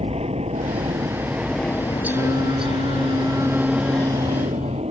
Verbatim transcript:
(no speech)